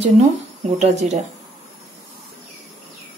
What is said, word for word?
জন্য গোটা জিরা,